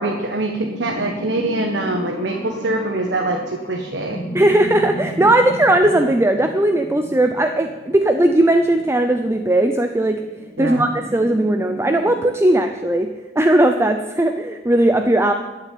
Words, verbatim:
I mean, I mean, can, can, uh, Canadian um, like maple syrup. I mean, is that like too cliche? No, I think you're onto something there. Definitely maple syrup. I, I because like you mentioned, Canada's really big, so I feel like there's yeah. not necessarily something we're known for. I know, well, poutine actually. I don't know if that's really up your app.